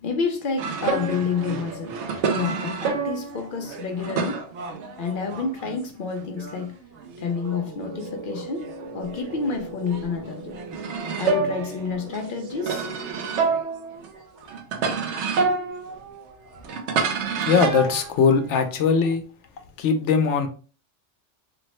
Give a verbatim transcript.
Maybe it's like uh, building a muscle. You have to practice focus regularly. And I've been trying small things like turning off notification or keeping my phone in another room. Have you tried similar strategies? Yeah, that's cool. Actually, keep them on